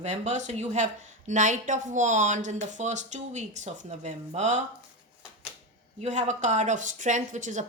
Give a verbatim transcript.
November. So you have Knight of Wands in the first two weeks of November. You have a card of Strength, which is a